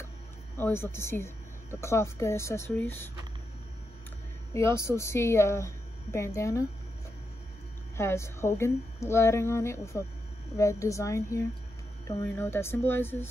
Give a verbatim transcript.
Always love to see the cloth good accessories. We also see a bandana. Has Hogan lettering on it with a red design here. Don't really know what that symbolizes.